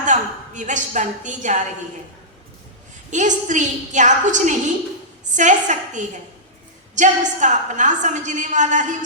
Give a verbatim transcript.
दम विवश बनती जा रही है। ये स्त्री क्या कुछ नहीं सह सकती है जब उसका अपना समझने वाला ही